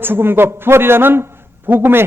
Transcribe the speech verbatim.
죽음과 부활이라는 복음의